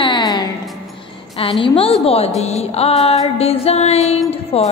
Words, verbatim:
hand. Animal body are designed for